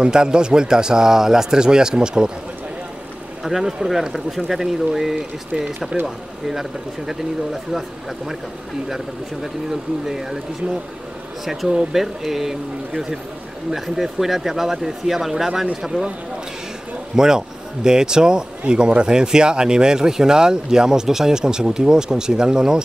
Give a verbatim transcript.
Contar dos vueltas a las tres boyas que hemos colocado. Háblanos por la repercusión que ha tenido eh, este, esta prueba, eh, la repercusión que ha tenido la ciudad, la comarca y la repercusión que ha tenido el club de atletismo. Se ha hecho ver, eh, quiero decir, la gente de fuera te hablaba, te decía, ¿valoraban esta prueba? Bueno, de hecho, y como referencia a nivel regional, llevamos dos años consecutivos considerándonos